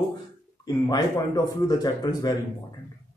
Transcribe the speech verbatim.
In my point of view, the chapter is very important.